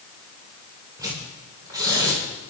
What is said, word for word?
(no speech)